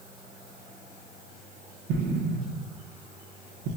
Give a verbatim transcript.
(no speech)